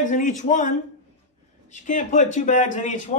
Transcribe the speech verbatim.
in each one. She can't put two bags in each one.